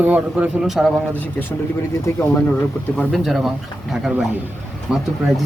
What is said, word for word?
Order করে ফেলুন। সারা বাংলাদেশে ক্যাশ অন ডেলিভারি দিয়ে থেকে অনলাইন অর্ডার করতে পারবেন যারা ঢাকার বাইরে। মাত্র প্রাইস